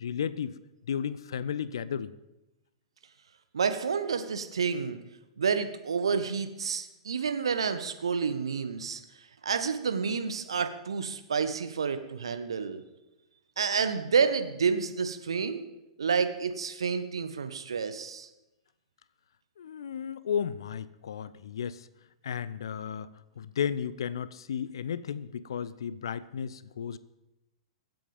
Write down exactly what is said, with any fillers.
relative during family gathering. My phone does this thing where it overheats even when I'm scrolling memes, as if the memes are too spicy for it to handle. A- And then it dims the screen like it's fainting from stress. Mm, oh my god, yes. And uh, then you cannot see anything because the brightness goes